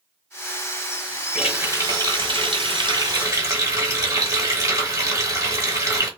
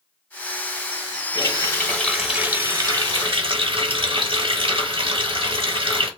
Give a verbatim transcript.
(no speech)